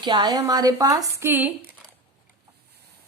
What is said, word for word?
क्या है हमारे पास कि